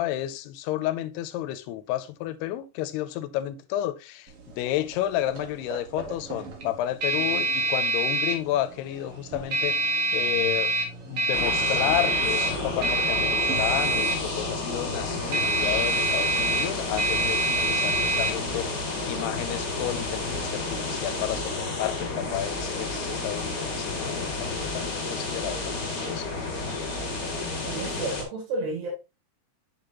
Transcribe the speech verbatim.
es solamente sobre su paso por el Perú, que ha sido absolutamente todo. De hecho, la gran mayoría de fotos son va para el Perú, y cuando un gringo ha querido justamente eh, demostrar que es un papá norteamericano y que ha sido nacido y criado en Estados Unidos, ha tenido que utilizar justamente imágenes con inteligencia artificial para soportar que el papá es, es estadounidense, ¿no? También considerado eso. Justo leía